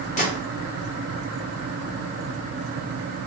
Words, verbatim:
(no speech)